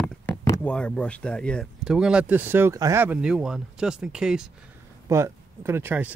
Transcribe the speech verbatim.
wire brush that yet. So we're gonna let this soak. I have a new one just in case, but I'm gonna try